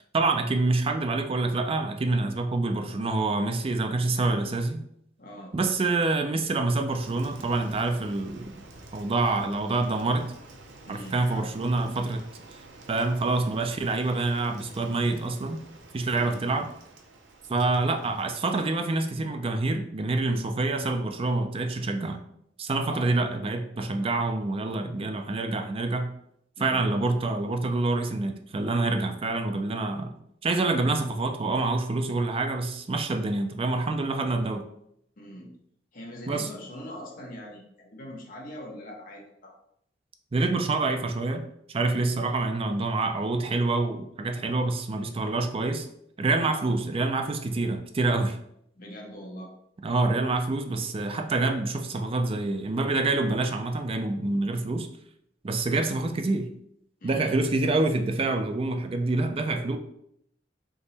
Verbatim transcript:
طبعا اكيد مش هكدب عليك واقول لك لا، اكيد من اسباب حبي لبرشلونه هو ميسي، اذا ما كانش السبب الاساسي. اه. بس آه، ميسي لما ساب برشلونه طبعا انت عارف الاوضاع الاوضاع اتدمرت حرفيا في برشلونه فتره. فاهم؟ خلاص ما بقاش في لعيبه، بقى نلعب بسكواد ميت اصلا، مفيش لعيبه تلعب. فلا الفتره دي بقى في ناس كتير من الجماهير الجماهير اللي مش وفيه سابت برشلونه ما بقتش تشجعها. بس انا الفتره دي لا، بقيت بشجعهم ويلا يا رجاله وهنرجع هنرجع. فعلا لابورتا لابورتا ده اللي هو رئيس النادي خلانا نرجع فعلا، وجاب لنا، مش عايز اقول لك جاب لنا صفقات، هو اه معهوش فلوس وكل حاجه بس مشى الدنيا، انت فاهم؟ الحمد لله خدنا الدوري. امم. هي ميزانية بس برشلونة أصلا يعني تقريبا مش عالية ولا لأ عادي بتاعته؟ يا ريت برشلونه ضعيفه شويه، مش عارف ليه الصراحه، مع ان عندهم عقود حلوه وحاجات حلوه بس ما بيستغلوهاش كويس. الريال معاه فلوس، الريال معاه فلوس كتيره كتيره قوي. بجد والله. اه الريال معاه فلوس، بس حتى جاب، شفت صفقات زي امبابي ده جاي له ببلاش، عامه جايبه من غير فلوس، بس جايب صفقات كتير. دافع امم. فلوس كتير قوي في الدفاع والهجوم والحاجات دي، لا دافع فلوس.